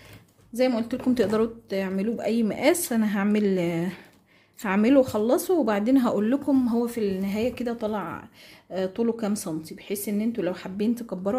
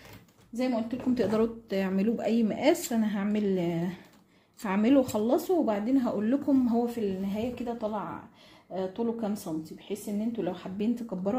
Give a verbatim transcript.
زي ما قلت لكم تقدروا تعملوه باي مقاس. انا هعمل هعمله واخلصه وبعدين هقول لكم هو في النهايه كده طلع طوله كام سنتي، بحيث ان انتوا لو حابين تكبروا